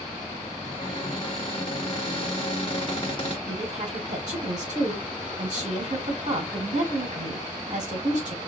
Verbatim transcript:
And it had her pet chickens too, and she and her papa could never agree as to whose chickens